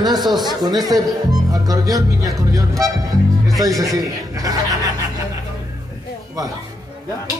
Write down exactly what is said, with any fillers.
Estos, con este acordeón, mini acordeón. Esto dice así. Va. ¿Ya?